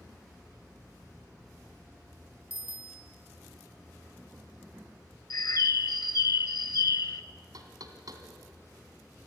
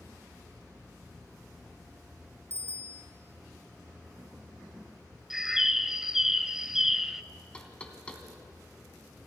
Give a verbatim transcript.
(no speech)